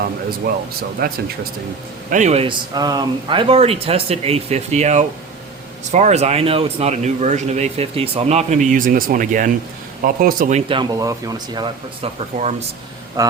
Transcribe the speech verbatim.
um, as well. So that's interesting. Anyways, um, I've already tested A fifty out. As far as I know, it's not a new version of A fifty, so I'm not going to be using this one again. I'll post a link down below if you want to see how that stuff performs. Um,